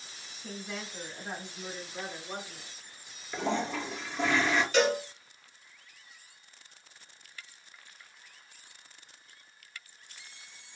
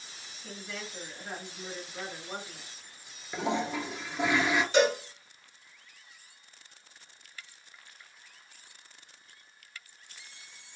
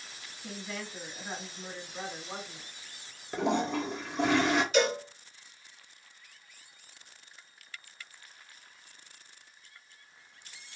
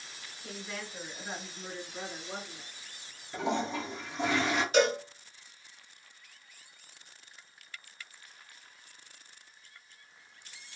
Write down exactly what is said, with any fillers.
King's answer about his murdered brother, wasn't it?